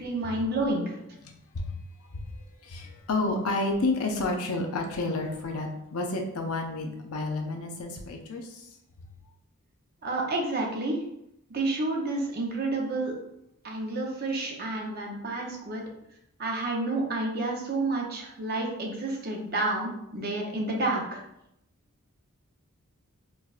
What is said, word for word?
Mind blowing. Oh, I think I saw a, trail- a trailer for that. Was it the one with bioluminescence creatures? Uh, exactly. They showed this incredible anglerfish and vampire squid. I had no idea so much life existed down there in the dark.